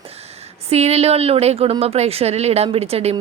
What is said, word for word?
സീരിയലുകളിലൂടെ കുടുംബ പ്രേക്ഷകരിൽ ഇടം പിടിച്ച ഡിംപിൾ